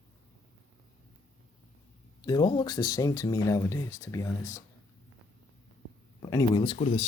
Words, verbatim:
It all looks the same to me nowadays, to be honest. But anyway, let's go to the